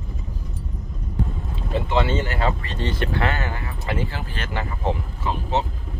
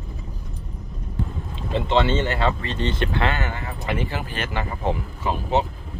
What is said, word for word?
เป็นตัวนี้เลยครับ วี ดี สิบห้า นะครับอันนี้เครื่องเพชรนะครับผมของพวก